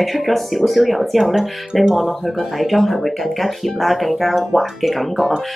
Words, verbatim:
出咗少少油之後咧，你望落去個底妝係會更加貼啦，更加滑嘅感覺啊！